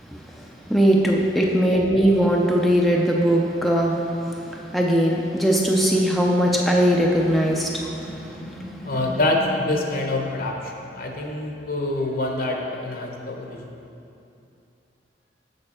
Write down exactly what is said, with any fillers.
Me too. It made me want to reread the book uh, again just to see how much I recognized. Uh, that's the best kind of adaptation. I think uh, one that enhances the original.